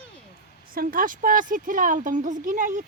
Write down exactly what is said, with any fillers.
Sen kaç parası fitil aldın kız yine